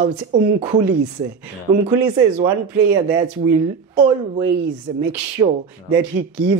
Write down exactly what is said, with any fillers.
Umkhulise. Yeah. Umkhulise is one player that will always make sure yeah. that he gives